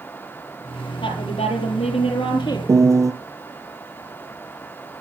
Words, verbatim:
That would be better than leaving it around too.